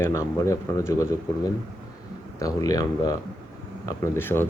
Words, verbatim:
নাম্বারে আপনারা যোগাযোগ করবেন, তাহলে আমরা আপনাদের সহযোগিতা